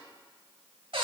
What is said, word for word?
(no speech)